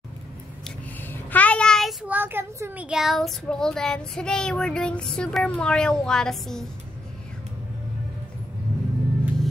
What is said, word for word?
Hi guys, welcome to Miguel's World, and today we're doing Super Mario Odyssey.